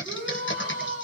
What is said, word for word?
(no speech)